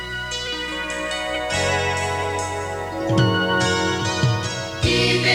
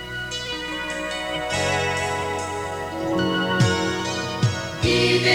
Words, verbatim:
(no speech)